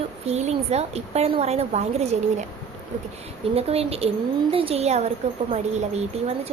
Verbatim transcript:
Feelings ഇപ്പോഴെന്ന് പറയുന്നത് ഭയങ്കര ജെന്യുവിനാണ്. ഓക്കെ, നിങ്ങൾക്ക് വേണ്ടി എന്തും ചെയ്യാൻ അവർക്ക് ഇപ്പോൾ മടിയില്ല. വീട്ടിൽ വന്ന്